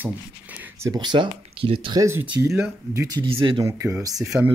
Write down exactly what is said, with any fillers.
Bon. C'est pour ça qu'il est très utile d'utiliser donc euh, ces fameux